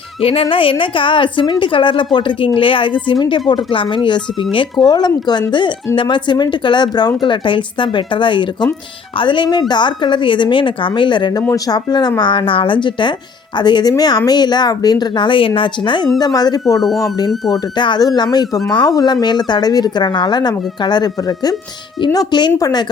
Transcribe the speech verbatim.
என்னென்னா என்னக்கா சிமெண்ட் கலரில் போட்டிருக்கீங்களே, அதுக்கு சிமெண்ட்டே போட்டிருக்கலாமேன்னு யோசிப்பீங்க. கோலமுக்கு வந்து இந்த மாதிரி cement colour brown colour tiles தான் பெட்டராக இருக்கும். அதுலேயுமே டார்க் கலர் எதுவுமே எனக்கு அமையலை. ரெண்டு மூணு ஷாப்பில் நம்ம நான் அலைஞ்சிட்டேன், அது எதுவுமே அமையலை. அப்படின்றனால என்னாச்சுன்னா இந்த மாதிரி போடுவோம் அப்படின்னு போட்டுட்டேன். அதுவும் இல்லாமல் இப்போ மாவுலாம் மேலே தடவி இருக்கிறனால நமக்கு கலர் இப்போ இருக்குது. இன்னும் க்ளீன் பண்ண